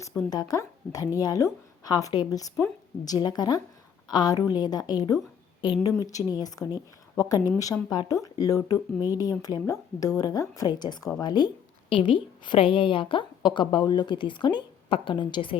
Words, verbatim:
Spoon దాకా ధనియాలు, half table spoon జీలకర్ర, ఆరు లేదా ఏడు ఎండుమిర్చిని వేసుకొని ఒక నిమిషం పాటు లో టు మీడియం ఫ్లేమ్లో దూరగా ఫ్రై చేసుకోవాలి. ఇవి ఫ్రై అయ్యాక ఒక బౌల్లోకి తీసుకొని పక్కన ఉంచేసే